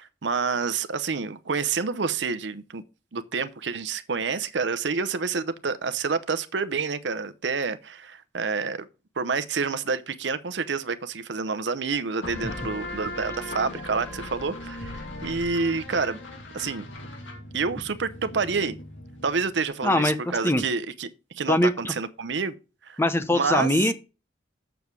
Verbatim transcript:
Mas, assim, conhecendo você de, do, do tempo que a gente se conhece, cara, eu sei que você vai se adaptar, a se adaptar super bem, né, cara? Até, é, por mais que seja uma cidade pequena, com certeza vai conseguir fazer novos amigos, até dentro da, da, da fábrica lá que você falou. E, cara, assim, eu super toparia aí. Talvez eu esteja falando Ah, isso mas por causa assim, que, que, que seu não tá amigo. acontecendo comigo, Mas você falou dos mas amigos.